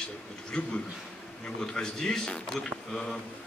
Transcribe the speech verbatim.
в любых. Вот, а здесь вот